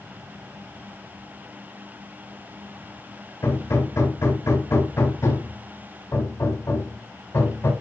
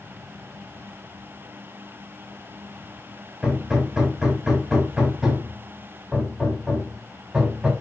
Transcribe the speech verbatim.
(no speech)